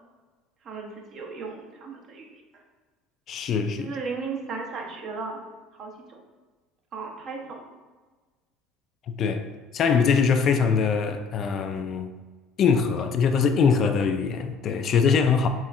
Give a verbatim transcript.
他们自己有用他们的语言。是是。就是零零散散学了好几种。啊，Python。对，像你们这些就非常的嗯硬核，这些都是硬核的语言，对，学这些很好。